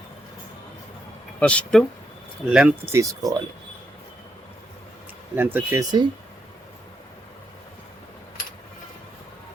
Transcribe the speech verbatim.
First length తీసుకోవాలి. Length వచ్చేసి